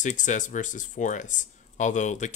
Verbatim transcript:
six S versus four S, although the